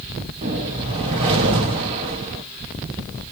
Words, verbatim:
(no speech)